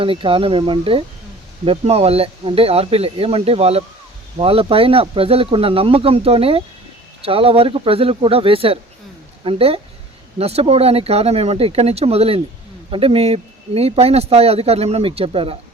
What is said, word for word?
దానికి కారణం ఏమంటే మెప్మా వల్లే, అంటే ఆర్పీలే. ఏమంటే వాళ్ళ వాళ్ళపైన ప్రజలకు ఉన్న నమ్మకంతోనే చాలా వరకు ప్రజలు కూడా వేశారు. అంటే నష్టపోవడానికి కారణం ఏమంటే ఇక్కడి నుంచే మొదలైంది. అంటే మీ మీ పైన స్థాయి అధికారులు ఏమన్నా మీకు చెప్పారా?